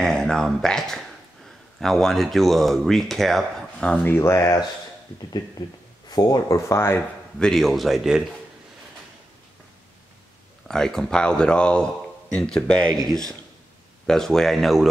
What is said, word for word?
And I'm back. I want to do a recap on the last four or five videos I did. I compiled it all into baggies. That's the way I know